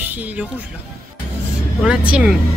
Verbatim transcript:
Je suis rouge là. Bon la team,